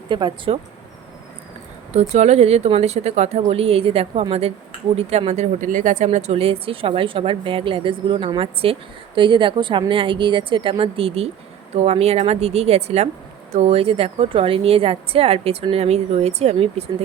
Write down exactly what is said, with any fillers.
দেখতে পাচ্ছ। তো চলো যদি তোমাদের সাথে কথা বলি। এই যে দেখো আমাদের পুরীতে আমাদের হোটেলের কাছে আমরা চলে এসেছি, সবাই সবার ব্যাগ লাগেজগুলো নামাচ্ছে। তো এই যে দেখো সামনে এগিয়ে যাচ্ছে, এটা আমার দিদি। তো আমি আর আমার দিদি গেছিলাম। তো এই যে দেখো ট্রলি নিয়ে যাচ্ছে আর পেছনে আমি রয়েছি, আমি পিছন থেকে